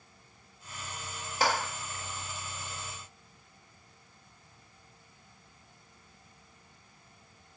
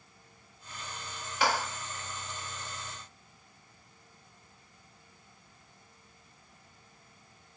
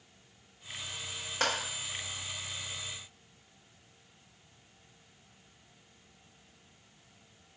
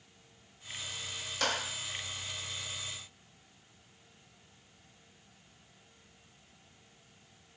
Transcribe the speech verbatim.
(no speech)